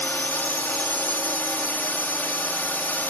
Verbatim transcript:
(no speech)